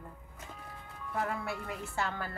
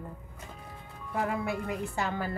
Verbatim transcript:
Parang may, may isama na